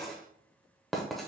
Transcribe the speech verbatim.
(no speech)